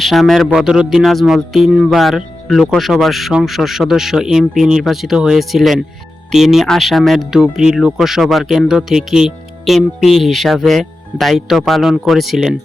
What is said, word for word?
আসামের বদরুদ্দিন আজমল তিনবার লোকসভার সংসদ সদস্য এমপি নির্বাচিত হয়েছিলেন। তিনি আসামের ধুবরী লোকসভার কেন্দ্র থেকে এমপি হিসাবে দায়িত্ব পালন করেছিলেন।